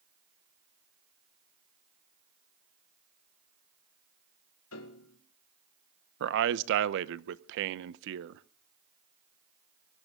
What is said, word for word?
Her eyes dilated with pain and fear.